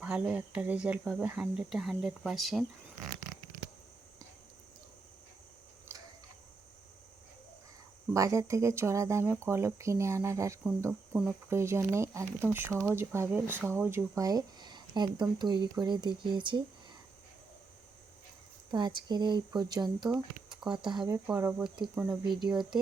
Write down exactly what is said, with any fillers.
ভালো একটা রেজাল্ট পাবে, হান্ড্রেডে হান্ড্রেড পারসেন্ট। বাজার থেকে চড়া দামে কলম কিনে আনার আর কিন্তু কোনো প্রয়োজন নেই। একদম সহজভাবে সহজ উপায়ে একদম তৈরি করে দেখিয়েছি। তো আজকের এই পর্যন্ত, কথা হবে পরবর্তী কোনো ভিডিওতে।